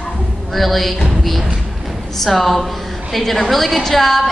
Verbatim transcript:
really weak. So they did a really good job.